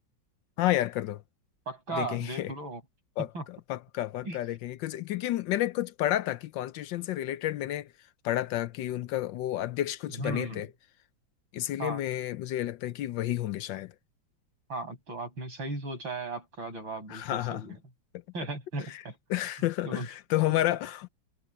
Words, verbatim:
हाँ यार, कर दो। पक्का देख देखेंगे। लो। पक्का पक्का पक्का देखेंगे कुछ, क्योंकि मैंने कुछ पढ़ा था कि कॉन्स्टिट्यूशन से रिलेटेड मैंने पढ़ा था कि उनका वो अध्यक्ष कुछ बने हम्म। थे। इसीलिए हाँ मैं मुझे ये लगता है कि वही होंगे शायद। हाँ, तो आपने सही सोचा है, आपका जवाब बिल्कुल हाँ सही हाँ। है। तो तो हमारा